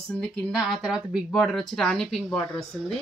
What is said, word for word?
వస్తుంది కింద. ఆ తర్వాత బిగ్ బార్డర్ వచ్చి రాణి పింక్ బార్డర్ వస్తుంది.